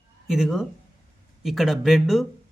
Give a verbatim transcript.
ఇదిగో ఇక్కడ బ్రెడ్